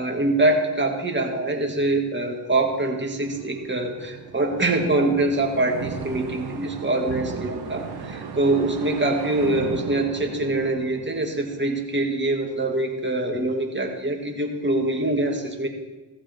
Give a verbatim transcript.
Impact काफ़ी रहा है। जैसे कॉप ट्वेंटी सिक्स एक कॉन्फ्रेंस ऑफ पार्टीज की मीटिंग थी जिसको ऑर्गेनाइज किया था, तो उसमें काफ़ी उसने अच्छे अच्छे निर्णय लिए थे। जैसे फ्रिज के लिए मतलब एक इन्होंने क्या किया कि जो क्लोरीन गैस इसमें